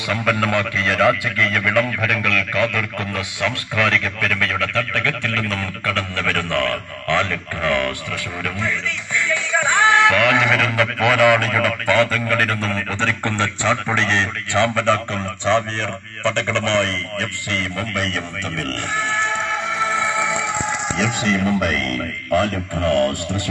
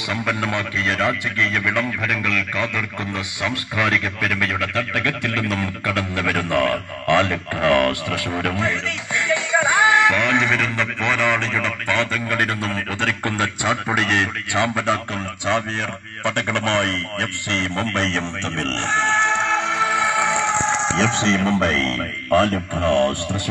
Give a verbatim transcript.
സമ്പന്നമാക്കിയ രാജകീയ വിളംബരങ്ങൾ കാതോർക്കുന്ന സാംസ്കാരിക പെരുമയുടെ തട്ടകത്തിൽ നിന്നും കടന്നു വരുന്ന ആലക്കാസ് തൃശൂരും പാഞ്ഞു വരുന്ന പോരാളിയുടെ പാദങ്ങളിൽ നിന്നും ഉദരിക്കുന്ന ചാട്ടുടിയെ ചാമ്പലാക്കും ചാവേർ പടകളുമായി എഫ് സി മുംബൈയും തമ്മിൽ എഫ് സി മുംബൈ ആലക്കാസ് തൃശൂർ.